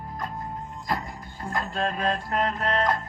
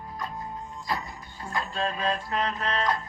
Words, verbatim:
సుందరకర